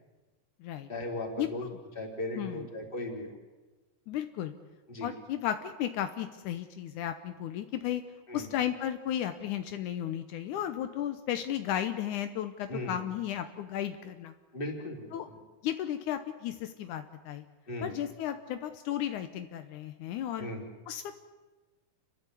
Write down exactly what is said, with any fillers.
Right. चाहे वो आपका ये तो दोस्त हो, चाहे पेरेंट हो, हुँ। चाहे कोई भी हो। बिल्कुल, और जी, ये वाक़ई में काफ़ी सही चीज़ है आपने बोली कि भई उस हुँ, टाइम पर कोई एप्रीहेंशन नहीं होनी चाहिए और वो तो स्पेशली गाइड हैं, तो उनका तो काम हुँ, ही है आपको गाइड करना। बिल्कुल, तो बिल्कुल। ये तो देखिए आपने थीसिस की बात बताई, पर हुँ, जैसे आप जब आप स्टोरी राइटिंग कर रहे हैं और हुँ, उस वक़्त